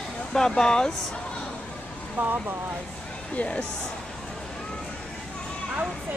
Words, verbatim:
Babas. Babas. Yes. I would say